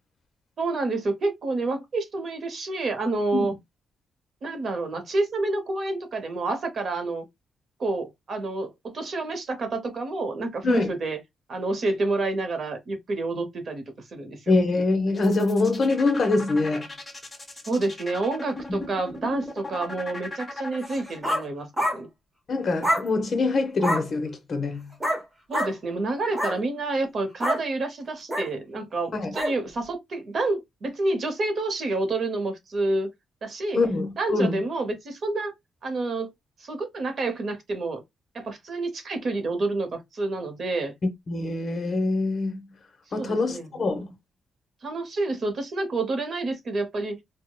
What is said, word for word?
そうなんですよ。結構ね、若い人もいるし、あうん。の、なんだろうな、小さめの公園とかでも朝からあの、こう、あの、お年を召した方とかも、なんか夫はい。婦で、あの、教えてもらいながらゆっくり踊ってたりとかするんですよ。ええ、あ、じゃあもう本当に文化ですね。そうですね。音楽とかダンスとかもうめちゃくちゃ根付いてると思います、ここに。なんかもう血に入ってるんですよね、きっとね。そうですね。もう流れたらみんなやっぱ体揺らし出して、なんか普通にはい。誘って、だん別に女性同士が踊るのも普通だし、うん、男女でうん。も別にそんな、あの、すごく仲良くなくても、やっぱ普通に近い距離で踊るのが普通なので、ええ、あ、楽しそうですね。そう。楽しいです。私なんか踊れないですけど、やっぱり